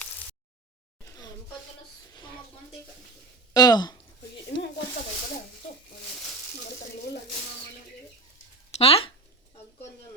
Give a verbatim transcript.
Uh. Hah?